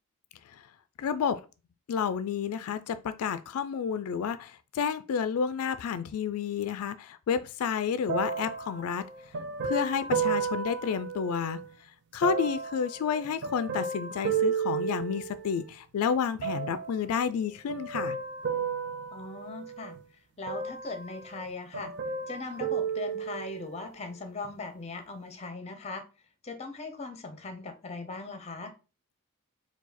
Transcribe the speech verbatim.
ระบบเหล่านี้นะคะจะประกาศข้อมูลหรือว่าแจ้งเตือนล่วงหน้าผ่านทีวีนะคะเว็บไซต์หรือว่าแอปของรัฐเพื่อให้ประชาชนได้เตรียมตัวข้อดีคือช่วยให้คนตัดสินใจซื้อของอย่างมีสติและวางแผนรับมือได้ดีขึ้นค่ะ อ๋อค่ะแล้วถ้าเกิดในไทยอะค่ะจะนำระบบเตือนภัยหรือว่าแผนสำรองแบบเนี้ยเอามาใช้นะคะจะต้องให้ความสำคัญกับอะไรบ้างล่ะคะ